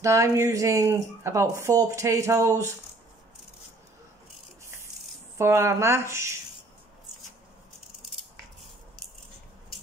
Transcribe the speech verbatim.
Now I'm using about four potatoes for our mash.